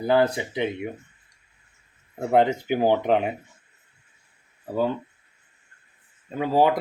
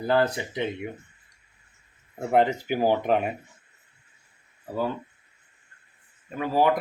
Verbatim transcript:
എല്ലാം സെറ്റായിരിക്കും. അത് പതിനാറ് എച്ച് പി മോട്ടറാണ്. അപ്പം നമ്മൾ മോട്ടർ